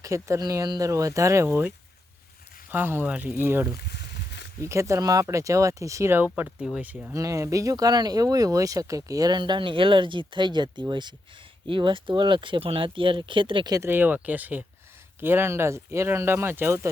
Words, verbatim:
ખેતરની અંદર વધારે હોય ફાંહવાળી ઈયળું, એ ખેતરમાં આપણે જવાથી શીરા ઉપડતી હોય છે. અને બીજું કારણ એવું હોઈ શકે કે એરંડાની એલર્જી થઈ જતી હોય છે, એ વસ્તુ અલગ છે. પણ અત્યારે ખેતરે ખેતરે એવા કેસ છે કે એરંડા એરંડામાં જાવ તો